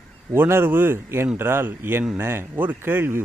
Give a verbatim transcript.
உணர்வு என்றால் என்ன? ஒரு கேள்வி